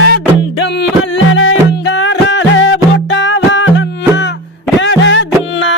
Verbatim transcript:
గండం మల్లెల